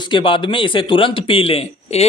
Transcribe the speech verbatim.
उसके बाद में इसे तुरंत पी लें।